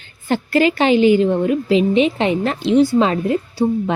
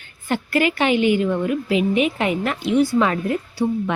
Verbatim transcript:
ಸಕ್ಕರೆ ಕಾಯಿಲೆ ಇರುವವರು ಬೆಂಡೆಕಾಯಿನ ಯೂಸ್ ಮಾಡಿದ್ರೆ ತುಂಬ